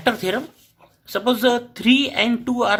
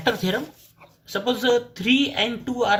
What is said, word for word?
factor theorem. Suppose uh, three and two are